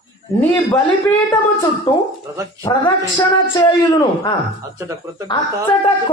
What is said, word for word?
నీ బలిపీఠము చుట్టూ ప్రదక్షిణ చేయుదును. అచ్చట